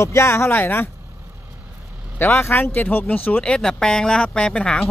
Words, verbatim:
จบหญ้าเท่าไหร่นะแต่ว่าคันเจ็ดหกหนึ่งศูนย์เอสน่ะแปลงแล้วครับแปลงเป็นหาง